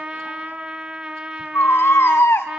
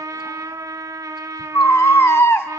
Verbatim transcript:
(no speech)